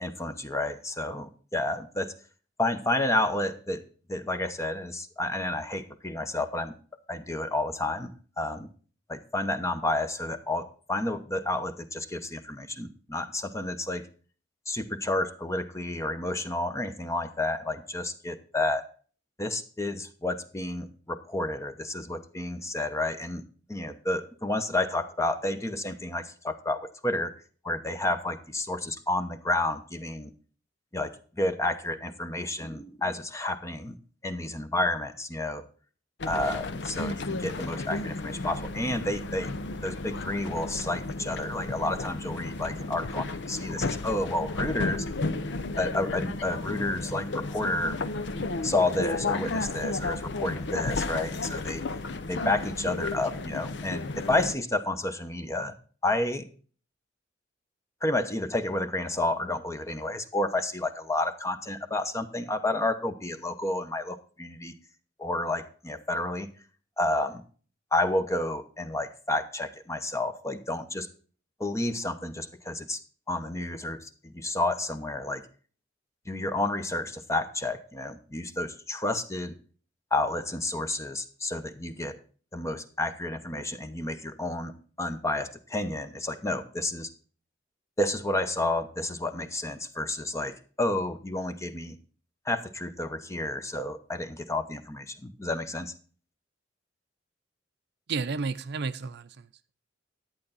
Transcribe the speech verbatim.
influence you, right? So yeah, that's find find an outlet that that, like I said, is I, and I hate repeating myself, but I'm I do it all the time. Um, like find that non-bias so that all find the, the outlet that just gives the information, not something that's like supercharged politically or emotional or anything like that. Like just get that this is what's being reported or this is what's being said, right? And you know, the the ones that I talked about, they do the same thing like you talked about with Twitter, where they have like these sources on the ground giving you know, like good, accurate information as it's happening in these environments, you know, uh, so you can get the most accurate information possible. And they, they, those big three will cite each other. Like a lot of times you'll read like an article on B B C that says, oh, well, Reuters, a, a, a, a Reuters like reporter saw this or witnessed this or is reporting this, right? So they, they back each other up, you know. And if I see stuff on social media, I pretty much either take it with a grain of salt or don't believe it anyways. Or if I see like a lot of content about something, about an article, be it local in my local community or like, you know, federally, um, I will go and like fact check it myself. Like, don't just believe something just because it's on the news or you saw it somewhere. Like, do your own research to fact check, you know, use those trusted outlets and sources so that you get the most accurate information and you make your own unbiased opinion. It's like, no, this is, this is what I saw, this is what makes sense, versus like, oh, you only gave me half the truth over here, so I didn't get all the information. Does that make sense? Yeah, that makes that makes a lot of sense.